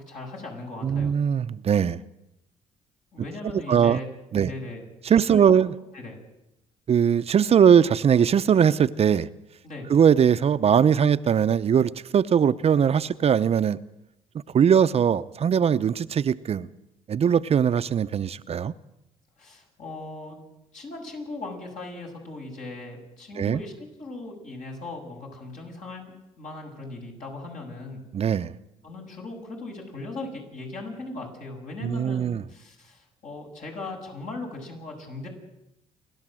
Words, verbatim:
잘하지 않는 것 같아요. 음 네. 그 왜냐면은 친구가 이제 네. 네네. 실수를 네네. 그 실수를 자신에게 실수를 했을 때 네. 그거에 대해서 마음이 상했다면은 이거를 직설적으로 표현을 하실까요? 아니면은 좀 돌려서 상대방이 눈치채게끔 에둘러 표현을 하시는 편이실까요? 어 친한 친구 관계 사이에서도 이제 친구의 네. 실수로 인해서 뭔가 감정이 상할 만한 그런 일이 있다고 하면은 네. 저는 주로 그래도 이제 돌려서 얘기 얘기하는 편인 것 같아요. 왜냐면은 음. 어 제가 정말로 그 친구가 중대